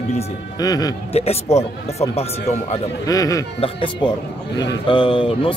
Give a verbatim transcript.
mobiliser te sport dafa baax si doomu aadama ndax sport non